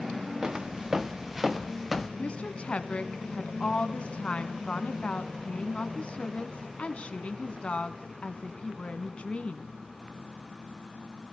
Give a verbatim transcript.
Mister Tebrick had all this time gone about paying off his servants and shooting his dog as if he were in a dream.